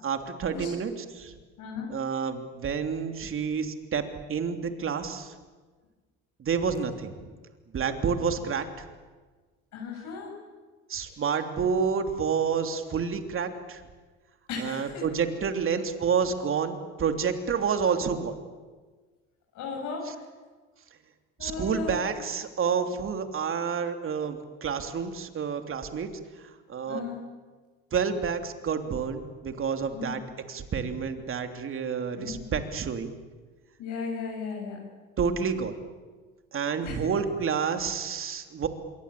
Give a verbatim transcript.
After thirty minutes, Uh-huh. uh, when she stepped in the class, there was nothing. Blackboard was cracked, Uh-huh. smartboard was fully cracked, uh, projector lens was gone, projector was also gone. Uh-huh. School bags of our uh, classrooms, uh, classmates, uh, Uh-huh. twelve bags got burned because of that experiment, that uh, respect showing. Yeah, yeah, yeah, yeah. Totally gone. And whole class, wa-